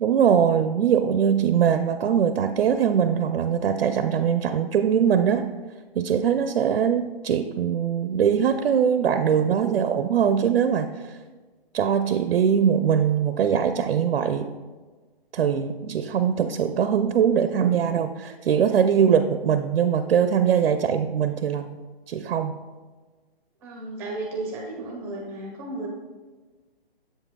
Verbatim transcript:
Đúng rồi, ví dụ như chị mệt mà có người ta kéo theo mình hoặc là người ta chạy chậm chậm chậm chậm chung với mình á, thì chị thấy nó sẽ chị đi hết cái đoạn đường đó sẽ ổn hơn. Chứ nếu mà cho chị đi một mình một cái giải chạy như vậy thì chị không thực sự có hứng thú để tham gia đâu. Chị có thể đi du lịch một mình nhưng mà kêu tham gia giải chạy một mình thì là chị không. Ừm, tại vì chị sẽ thích mọi người mà, có người